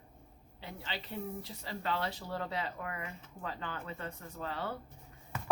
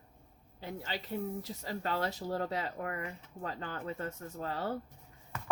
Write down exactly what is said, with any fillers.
And I can just embellish a little bit or whatnot with this as well.